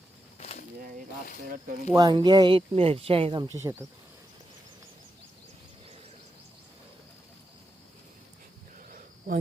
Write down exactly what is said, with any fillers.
वांगी आहेत, मिरची आहेत आमच्या शेतात.